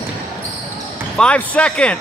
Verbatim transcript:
Five seconds.